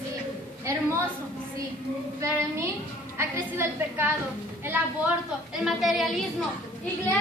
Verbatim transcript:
Sí, hermoso, sí, pero en mí ha crecido el pecado, el aborto, el materialismo. Iglesia.